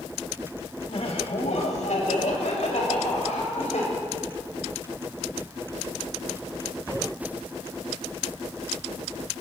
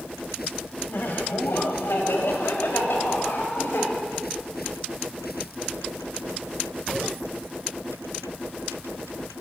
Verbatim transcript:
(no speech)